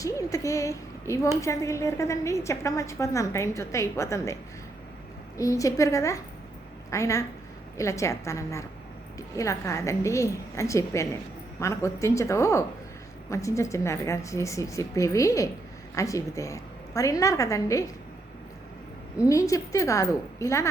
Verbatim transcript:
ఇంతకీ ఈ ఓం శాంతికి వెళ్ళారు కదండి, చెప్పడం మర్చిపోతున్నాను, టైం చూస్తే అయిపోతుంది. ఈ చెప్పారు కదా ఆయన ఇలా చేస్తానన్నారు, ఇలా కాదండి అని చెప్పాను నేను. మనకు ఒత్తించతో మంచి చిన్నారు కానీ చేసి చెప్పేవి అని చెబితే మరి విన్నారు కదండి. నేను చెప్తే కాదు, ఇలా